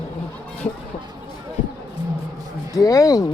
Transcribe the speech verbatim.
Dang.